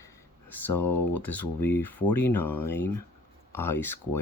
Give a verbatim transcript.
So this will be forty-nine I squared